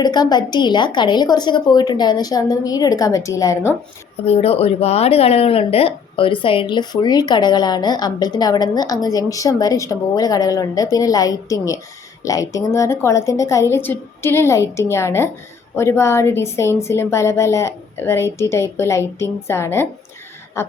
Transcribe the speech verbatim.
എടുക്കാൻ പറ്റിയില്ല. കടയിൽ കുറച്ചൊക്കെ പോയിട്ടുണ്ടായിരുന്നു, പക്ഷെ അന്ന് വീഡിയോ എടുക്കാൻ പറ്റിയില്ലായിരുന്നു. അപ്പോൾ ഇവിടെ ഒരുപാട് കടകളുണ്ട്. ഒരു സൈഡിൽ ഫുൾ കടകളാണ്. അമ്പലത്തിൻ്റെ അവിടെ നിന്ന് അങ്ങ് ജംഗ്ഷൻ വരെ ഇഷ്ടംപോലെ കടകളുണ്ട്. പിന്നെ ലൈറ്റിങ് ലൈറ്റിംഗ് എന്ന് പറഞ്ഞാൽ കുളത്തിൻ്റെ കരയിൽ ചുറ്റിലും ലൈറ്റിംഗ് ആണ്. ഒരുപാട് ഡിസൈൻസിലും പല പല വെറൈറ്റി ടൈപ്പ് ലൈറ്റിങ്സ് ആണ്.